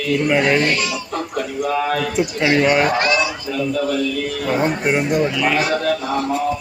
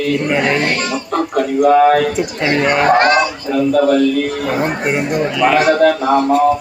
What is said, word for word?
குருநகை முத்துக்கனிவாய் ஓம் பிறந்தவள்ளி